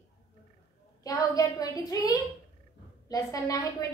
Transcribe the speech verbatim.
क्या हो गया ट्वेंटी थ्री प्लस करना है ट्वेंटी